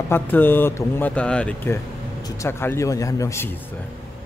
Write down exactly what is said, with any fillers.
아파트 동마다 이렇게 주차 관리원이 한 명씩 있어요.